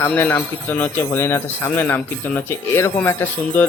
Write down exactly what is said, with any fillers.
সামনে নাম কীর্তন হচ্ছে, ভোলেনাথের সামনে নাম কীর্তন হচ্ছে, এরকম একটা সুন্দর